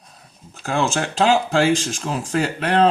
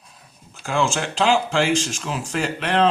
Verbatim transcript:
because that top piece is going to fit down